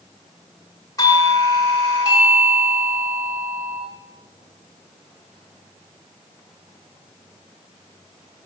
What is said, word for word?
(no speech)